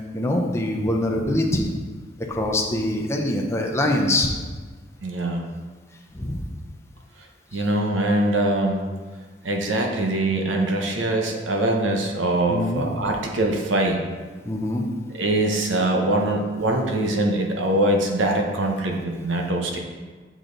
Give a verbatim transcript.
you know, the vulnerability across the alien, uh, alliance. Yeah, you know, and um, exactly the and Russia's awareness of uh, Article Five Mm-hmm. is uh, one one reason it avoids direct conflict with NATO states.